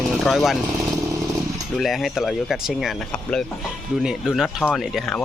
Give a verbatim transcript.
หนึ่งร้อยวันดูแลให้ตลอดอายุการใช้งานนะครับเลยดูนี่ดูน็อตท่อเนี่ยเดี๋ยวหา